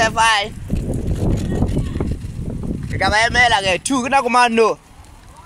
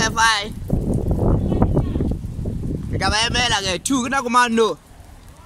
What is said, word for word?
Vai. Cái cà phê mê là cái chu cái nào của man nữa.